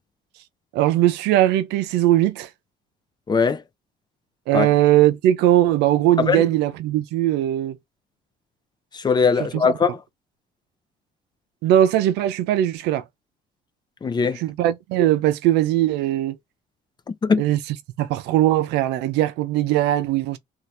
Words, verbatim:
Alors, je me suis arrêté saison huit. Ouais. Pareil. Euh, tu sais, quand, bah, en gros, Ah Negan, ben, il a pris le dessus euh, sur les sur tout sur ça, quoi. Alpha? Non, ça, j'ai pas, je suis pas allé jusque-là. Je Ok. suis pas allé euh, parce que, vas-y, euh, euh, ça, ça part trop loin, frère. La guerre contre Negan, où ils vont